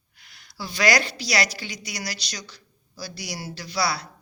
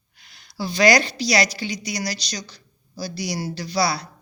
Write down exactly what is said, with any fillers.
Вверх п'ять клітиночок. один, два,